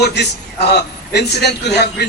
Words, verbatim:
This uh, incident could have been